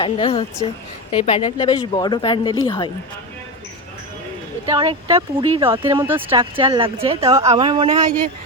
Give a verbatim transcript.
প্যান্ডেল হচ্ছে। এই প্যান্ডেলটা বেশ বড় প্যান্ডেলই হয়। এটা অনেকটা পুরীর রথের মতো স্ট্রাকচার লাগছে। তো আমার মনে হয় যে